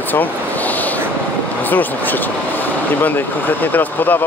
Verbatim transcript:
są z różnych przyczyn. Nie będę ich konkretnie teraz podawał.